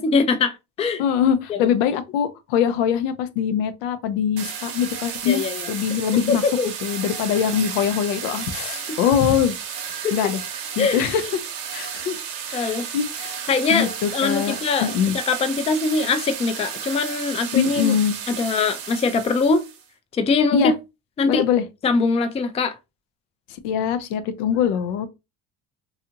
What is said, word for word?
Heeh, Ya, lebih baik aku hoyah-hoyahnya pas di Meta apa di Spa gitu kan ya, ya, ya, ya. lebih lebih masuk gitu daripada yang di hoyah-hoyah itu ah. Oh, enggak deh. Gitu. Kayaknya gitu, lalu kita percakapan kita sini asik nih Kak. Cuman aku ini hmm. ada masih ada perlu. Jadi mungkin ya, nanti boleh, boleh. Sambung lagi lah Kak. Siap, siap ditunggu loh.